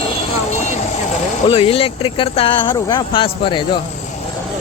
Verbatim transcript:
ઓલો ઇલેક્ટ્રિક કરતા સારું કા ફાસ્ટ ફરે જો